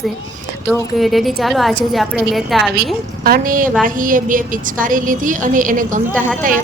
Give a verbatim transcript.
લાગશે. તો કે ડેડી ચાલો આજે જ આપણે લેતા આવીએ. અને વાહીએ બે પિચકારી લીધી અને એને ગમતા હતા